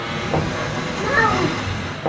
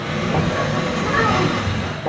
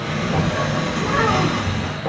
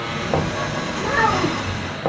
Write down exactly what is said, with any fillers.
(no speech)